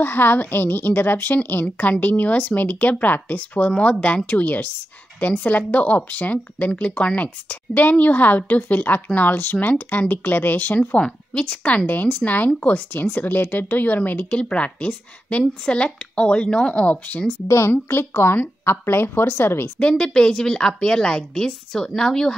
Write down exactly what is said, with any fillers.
have any interruption in continuous medical practice for more than two years. Then select the option, then click on next. Then you have to fill acknowledgement and declaration form, which contains nine questions related to your medical practice. Then select all no options. Then click on apply for service. Then the page will appear like this. So now you